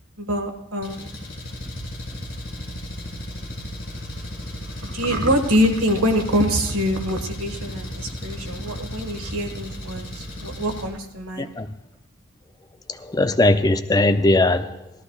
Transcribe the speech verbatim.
But um, do you, what do you think when it comes to motivation and inspiration? What when you hear those words, what, what comes to mind? Yeah. Just like you said, they are